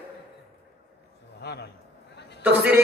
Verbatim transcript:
সুবহানাল্লাহ। তাফসীরে